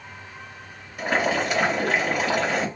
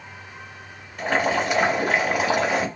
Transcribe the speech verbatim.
(no speech)